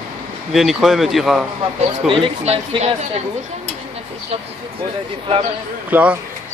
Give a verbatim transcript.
Wir Nicole mit ihrer berühmten... Mein Finger ist sehr gut. Oder die Flamme. Klar.